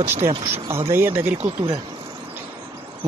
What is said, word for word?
Outros tempos, a aldeia da agricultura.